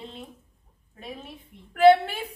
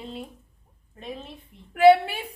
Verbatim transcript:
Remi, Remi, Remi.